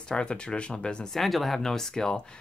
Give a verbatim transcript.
start the traditional business and you'll have no skill.